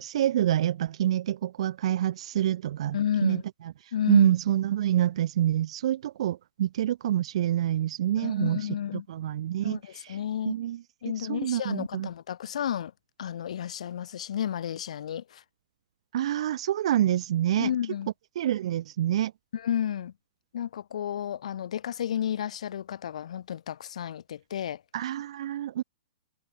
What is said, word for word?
政府がやっぱ決めてここは開発するとかう決めん。たら、ううん、ん。そんな風になったりするんで、そういうとこ似てるかもしれないですうね、方針とん。かがそね。うですね。イえー、ンドそうネシアのなんだ。方もたくさんあのいらっしゃいますしね、マレーシアに。ああ、そうなんですうね。結ん。構来てるんですね。うん。なんかこう、あの出稼ぎにいらっしゃる方が本当にたくさんいてて、ああ、